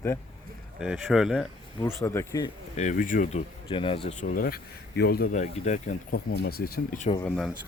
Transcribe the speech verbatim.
de e, şöyle Bursa'daki e, vücudu cenazesi olarak yolda da giderken kokmaması için iç organlarını